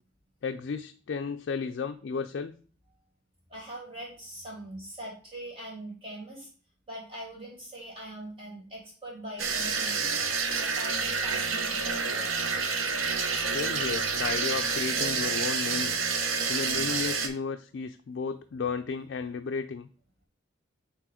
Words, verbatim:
Existentialism yourself? I have read some Sartre and Camus, but I wouldn't say I am an expert by any means. I find them fascinating though. Same here. The idea of creating your own meaning in a meaningless universe is both daunting and liberating.